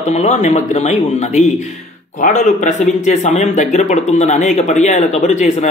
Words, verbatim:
వ్రతంలో నిమగ్నమై ఉన్నది. కోడలు ప్రసవించే సమయం దగ్గర పడుతుందని అనేక పర్యాయాలు కబురు చేసిన